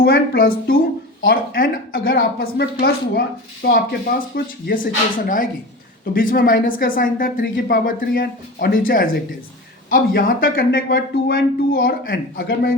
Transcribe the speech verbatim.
To N plus two और N अगर आपस में प्लस हुआ तो आपके पास कुछ ये सिचुएशन आएगी। तो बीच में माइनस का साइन था, थ्री की पावर थ्री एन और नीचे एज इट इज। अब यहाँ तक करने के बाद टू एन टू और एन अगर मैं